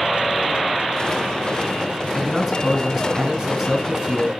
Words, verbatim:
I do not suppose this penance of self-defeat